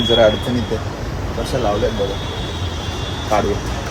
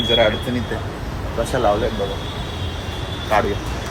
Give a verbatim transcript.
जरा अडचणीत आहे. कशा लावल्यात बघा, काढूया.